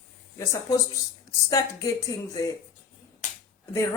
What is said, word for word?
you're supposed to start getting the the